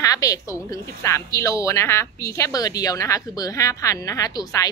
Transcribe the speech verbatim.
นะคะเบรกสูงถึงสิบสามกิโลนะคะมีแค่เบอร์เดียวนะคะคือเบอร์ ห้าพัน นะคะจุไซส์